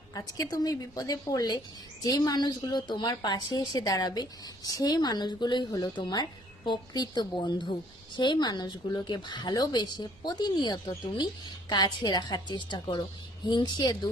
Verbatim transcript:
আজকে তুমি বিপদে পড়লে যেই মানুষগুলো তোমার পাশে এসে দাঁড়াবে সেই মানুষগুলোই হলো তোমার প্রকৃত বন্ধু। সেই মানুষগুলোকে ভালোবেসে প্রতিনিয়ত তুমি কাছে রাখার চেষ্টা করো। হিংসে